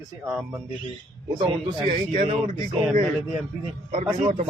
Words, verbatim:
ਕਿਸੇ ਆਮ ਬੰਦੇ ਦੇ ਉਹ ਤਾਂ ਹੁਣ ਤੁਸੀਂ ਐਂ ਕਹਿੰਦੇ ਹੁਣ ਕੀ ਕਹੋਗੇ ਐਮਪੀ ਦੇ ਪਰ ਮੈਨੂੰ